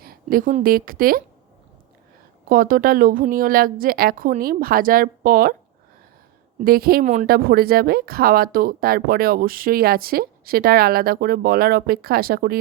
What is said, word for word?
দেখুন দেখতে কতটা লোভনীয় লাগছে। এখনই ভাজার পর দেখেই মনটা ভরে যাবে। খাওয়া তো তারপরে অবশ্যই আছে, সেটা আর আলাদা করে বলার অপেক্ষা আশা করি